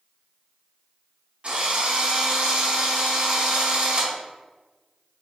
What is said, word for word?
(no speech)